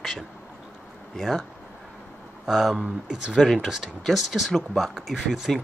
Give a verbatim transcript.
action. Yeah, um, it's very interesting. Just just look back. If you think